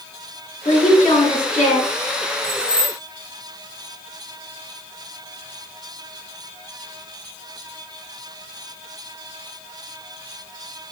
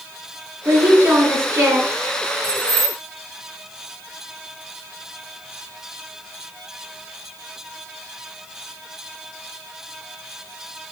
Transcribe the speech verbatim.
Please don't forget.